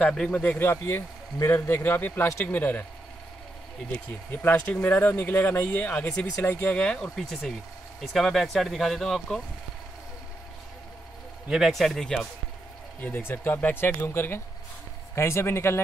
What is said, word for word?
Fabric में देख रहे हो आप, ये मिरर देख रहे हो आप, ये प्लास्टिक मिरर है। ये देखिए ये प्लास्टिक मिरर है और निकलेगा नहीं है। आगे से भी सिलाई किया गया है और पीछे से भी। इसका मैं बैक साइड दिखा देता हूँ आपको। ये बैक साइड देखिए आप, ये देख सकते हो आप बैक साइड जूम करके, कहीं से भी निकलने